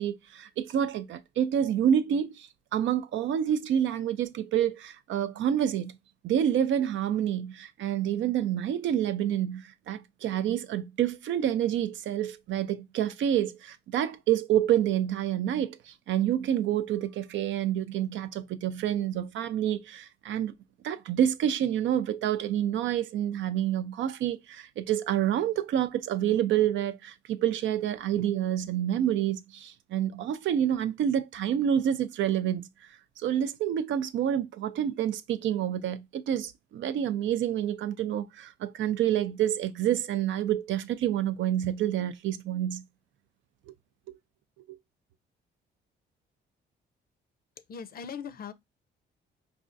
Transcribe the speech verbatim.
It's not like that. It is unity among all these three languages people uh, conversate. They live in harmony. And even the night in Lebanon, that carries a different energy itself, where the cafes that is open the entire night, and you can go to the cafe and you can catch up with your friends or family, and that discussion, you know, without any noise, and having your coffee, it is around the clock, it's available, where people share their ideas and memories, and often, you know, until the time loses its relevance. So listening becomes more important than speaking over there. It is very amazing when you come to know a country like this exists, and I would definitely want to go and settle there at least once. Yes, I like the how